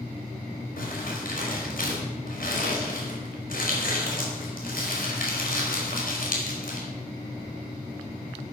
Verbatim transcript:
(no speech)